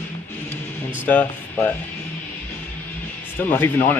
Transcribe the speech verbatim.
and stuff, but still not even on it.